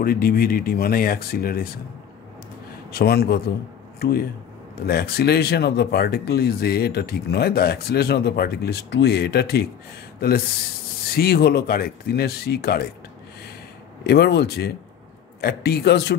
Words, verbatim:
করি ডিভিডিটি মানে অ্যাক্সিলারেশন সমান কত টু এ, তাহলে acceleration of the particle is a, এটা ঠিক নয়, the acceleration of the particle is two এ, এটা ঠিক। তাহলে সি হলো কারেক্ট, তিনের সি কারেক্ট। এবার বলছে অ্যাট টি ইকুয়ালস টু